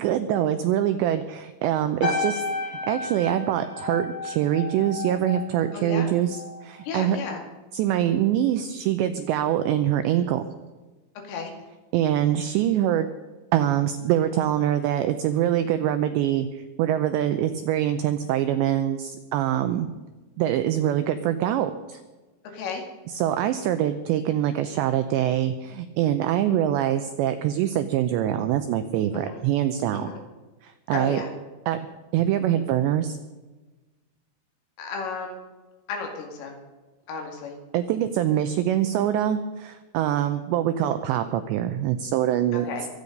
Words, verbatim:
good though. It's really good. Um, it's just, actually, I bought tart cherry juice. You ever have tart cherry oh, yeah? juice? Yeah, heard, yeah. See, my niece, she gets gout in her ankle. Okay. And she heard, um, they were telling her that it's a really good remedy, whatever the, it's very intense vitamins, um, that is really good for gout. Okay. So I started taking like a shot a day, and I realized that, because you said ginger ale, and that's my favorite, hands down. Oh, I, yeah. Uh, have you ever had Vernors? Um, I don't think so, honestly. I think it's a Michigan soda. Um, well, we call it pop up here. That's soda. And okay.